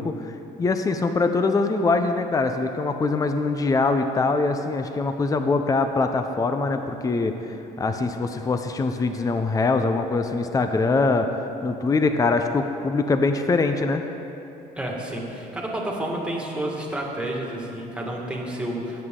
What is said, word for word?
E assim, são para todas as linguagens, né, cara? Você vê que é uma coisa mais mundial e tal, e assim, acho que é uma coisa boa para a plataforma, né? Porque, assim, se você for assistir uns vídeos, né, um Reels, alguma coisa assim no Instagram, no Twitter, cara, acho que o público é bem diferente, né? É, sim. Cada plataforma tem suas estratégias, assim, cada um tem o seu